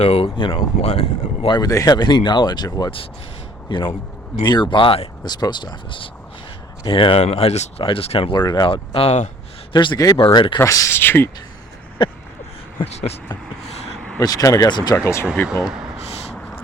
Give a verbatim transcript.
So, you know, why why would they have any knowledge of what's, you know, nearby this post office? And I just I just kind of blurted out, uh, there's the gay bar right across the street. which, which kind of got some chuckles from people.